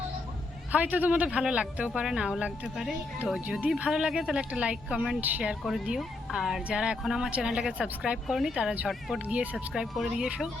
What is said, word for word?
হয়তো তোমাদের ভালো লাগতেও পারে, নাও লাগতে পারে। তো যদি ভালো লাগে তাহলে একটা লাইক কমেন্ট শেয়ার করে দিও। আর যারা এখন আমার চ্যানেলটাকে সাবস্ক্রাইব করনি তারা ঝটপট গিয়ে সাবস্ক্রাইব করে দিয়েছো।